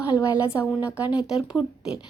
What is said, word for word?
हलवायला जाऊ नका, नाहीतर फुटतील.